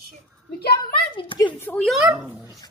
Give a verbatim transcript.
Mükemmel bir görüntü oluyor.